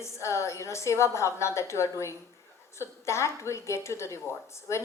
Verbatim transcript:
uh, you know, seva bhavna that you are doing. So that will get you the rewards. When